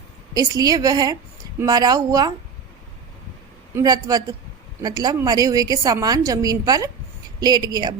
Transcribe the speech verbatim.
इसलिए वह मरा हुआ मृतवत मतलब मरे हुए के समान जमीन पर लेट गया।